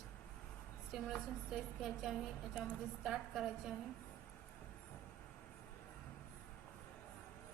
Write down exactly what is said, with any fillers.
Stimulation stress घ्यायचे आहे, याच्यामध्ये स्टार्ट करायचे आहे.